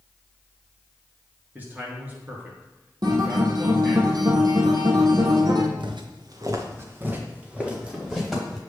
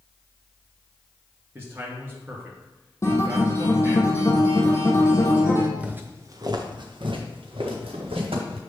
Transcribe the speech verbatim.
His timing was perfect. He got his left hand.